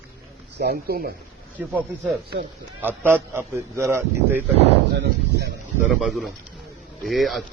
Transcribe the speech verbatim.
सांगतो ना chief officer sir आता जरा इथे जरा बाजूला हे